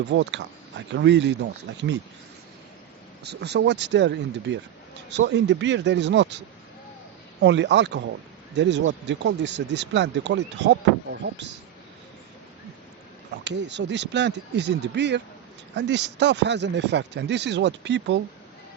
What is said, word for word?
vodka, like really don't, like me. So, so what's there in the beer? So in the beer there is not only alcohol. There is what they call this uh, this plant. They call it hop or hops. Okay, so this plant is in the beer, and this stuff has an effect, and this is what people